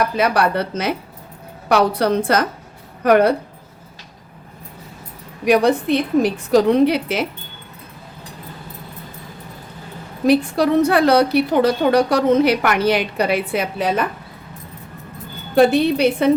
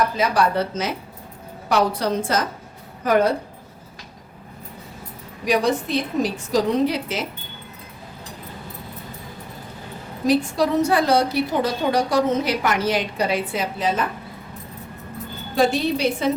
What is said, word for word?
आपल्या बाधत नाही. पाव चमचा हळद व्यवस्थित मिक्स करून घेते. मिक्स करून झालं की थोडं थोडं करून हे पाणी ॲड करायचं आहे आपल्याला. कधी बेसन